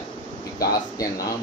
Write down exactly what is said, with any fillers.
विकास के नाम